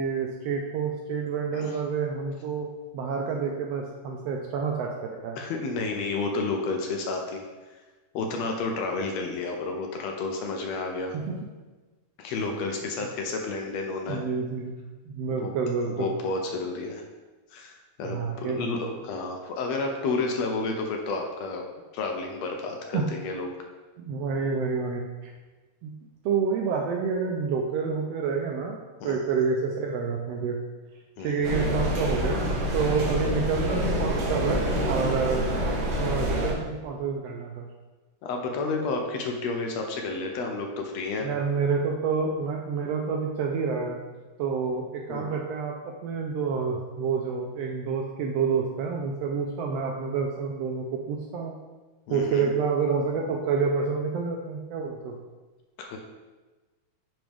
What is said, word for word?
ये street food street vendor वाले हमको बाहर का देके बस हमसे एक्स्ट्रा ना चार्ज करेगा। नहीं नहीं, वो तो लोकल से साथ ही उतना तो ट्रैवल कर लिया ब्रो, उतना तो समझ में आ गया कि लोकल्स के साथ कैसे ब्लेंड इन होना है। जी जी, वो बिल्कुल वो बिल्कुल। बहुत जरूरी है। हाँ अब ये तो है। लो- हाँ, अगर आप टूरिस्ट लगोगे तो फिर तो आपका ट्रैवलिंग बर्बाद कर देंगे लोग। वही वही वही। तो वही बात है कि अगर लोकल होके रहेगा ना तो एक हम्म। तरीके से सही रहेगा अपने लिए। ठीक है, हम्म। ये तो आपका हो गया। तो अभी निकलते हैं कौन कब है, और अ, दिन कौन से दिन करना है फिर। आप बताओ, देखो आपकी छुट्टियों के हिसाब से कर लेते हैं, हम लोग तो फ्री हैं। यार मेरे को तो मैं, मेरा तो अभी चल ही रहा है। तो एक काम हाँ। करते हैं, आप अपने दो, वो जो एक दोस्त की दो दोस्त हैं उनसे पूछ लो, मैं अपने तरफ से उन दोनों को पूछता हूँ। पूछ के हम्म। देखता हूँ, अगर हो सके तो कल या परसों में निकल जाते हैं, क्या बोलते हो।